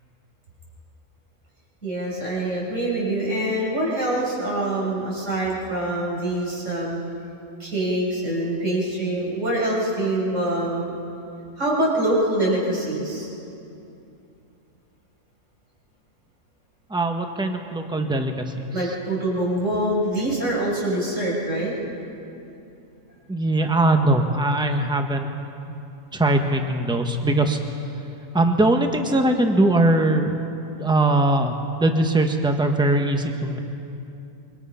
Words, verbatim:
Yes, I agree with you. And what else, um, aside from these um, cakes and pastry, what else do you, um, how about local delicacies? Uh, what kind of local Like delicacies? puto bongbong, these are also dessert, right? Yeah, uh, no, I I haven't tried making those because um the only things that I can do are uh the desserts that are very easy to make.